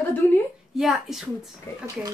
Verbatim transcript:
Wat doen we nu? Ja, is goed. Oké. Okay. Okay.